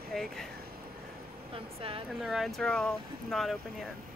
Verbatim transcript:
cake. I'm sad. And the rides are all not open yet.